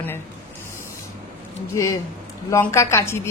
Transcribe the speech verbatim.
যে লঙ্কা কাঁচি দিয়ে